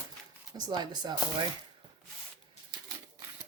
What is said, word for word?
Let's slide this out of the way.